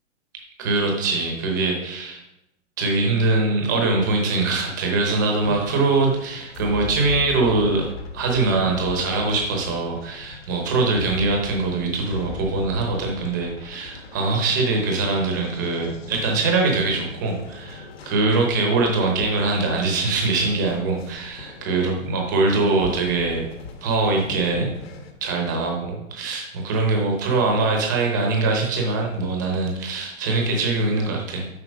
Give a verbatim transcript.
그렇지. 그게 되게 힘든 어려운 포인트인 것 같아. 그래서 나도 막 프로 그 뭐 취미로 하지만 더 잘하고 싶어서 뭐 프로들 경기 같은 것도 유튜브로 막 보고는 하거든. 근데 아, 확실히 그 사람들은 그 일단 체력이 되게 좋고 그렇게 오랫동안 게임을 하는데 안 지치는 게 신기하고 그 막 볼도 되게 파워 있게 잘 나가고 뭐 그런 게 뭐 프로 아마의 차이가 아닌가 싶지만 뭐 나는 재밌게 즐기고 있는 것 같아.